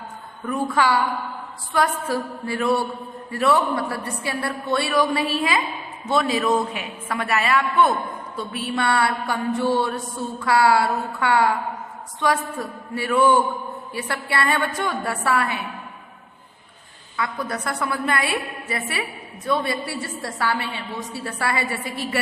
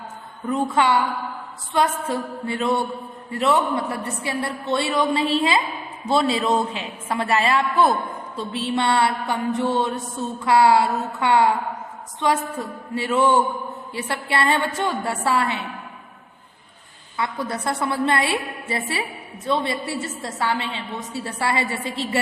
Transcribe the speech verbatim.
रूखा, स्वस्थ, निरोग। निरोग मतलब जिसके अंदर कोई रोग नहीं है वो निरोग है। समझ आया आपको? तो बीमार, कमजोर, सूखा, रूखा, स्वस्थ, निरोग, ये सब क्या है बच्चों? दशा है। आपको दशा समझ में आई? जैसे जो व्यक्ति जिस दशा में है वो उसकी दशा है। जैसे कि